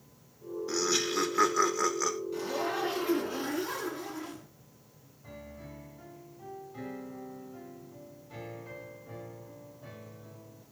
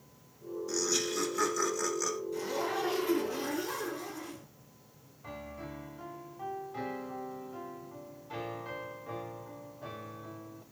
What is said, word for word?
(no speech)